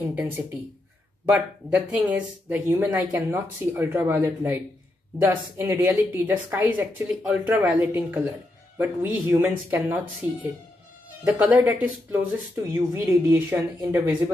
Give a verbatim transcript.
intensity. But the thing is, the human eye cannot see ultraviolet light. Thus, in reality, the sky is actually ultraviolet in color, but we humans cannot see it. The color that is closest to U V radiation in the visible